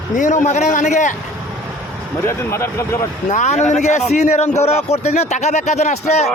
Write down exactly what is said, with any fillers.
ನೀನು ಮಗನೇ ನನಗೆ ನಾನು ನಿನಗೆ ಸೀನಿಯರ್ ಒಂದು ಗೌರವ ಕೊಡ್ತೀನಿ, ತಗೋಬೇಕಾದನ್ನ ಅಷ್ಟೇ.